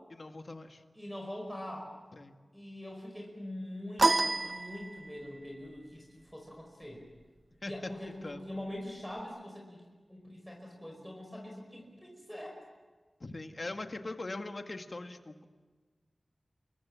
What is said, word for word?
E não voltar mais. E não voltar. Sim. E eu fiquei com muito, muito medo no período que isso fosse acontecer. E é porque então. Tinha momentos chaves que você tinha que cumprir certas coisas que eu não sabia se eu tinha que cumprir certo. Sim, era uma, eu lembro uma questão de, tipo,